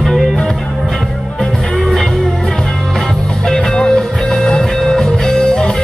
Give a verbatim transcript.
(no speech)